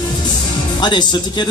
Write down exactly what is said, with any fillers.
Adesso ti chiedo